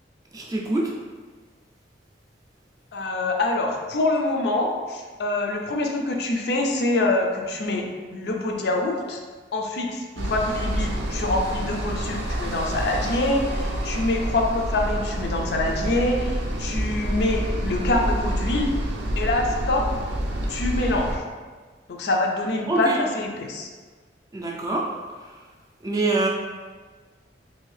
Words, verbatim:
Je t'écoute. Euh, alors, pour le moment, euh, le premier truc que tu fais, c'est euh, que tu mets le pot de yaourt. Ensuite, une fois qu'il est vide, tu remplis deux pots de sucre, tu mets dans le saladier. Tu mets trois pots de farine, tu mets dans le saladier. Tu mets le quart de pot d'huile. Et là, stop, tu mélanges. Donc ça va te donner une pâte assez épaisse. D'accord. Mais... Euh...